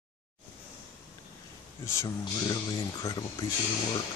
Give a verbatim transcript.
Just some really incredible pieces of work.